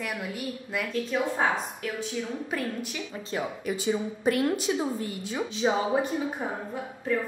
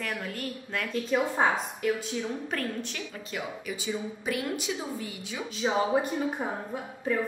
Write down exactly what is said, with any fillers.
acontecendo ali, né? O que que eu faço? Eu tiro um print, aqui ó, eu tiro um print do vídeo, jogo aqui no Canva pra eu